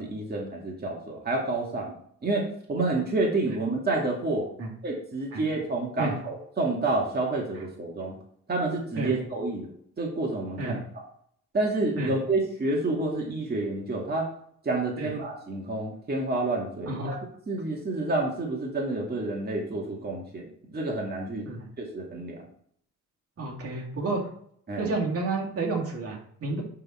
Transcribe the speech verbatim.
医生还是教授，还要高尚，因为我们很确定我们载的货会直接从港口送到消费者的手中，他们是直接收益的，这个过程我们看得到。但是有些学术或是医学研究，它讲的天马行空、天花乱坠，但是事事实上是不是真的有对人类做出贡献，这个很难去确实衡量。OK， 不过就像您刚刚的用词啊，您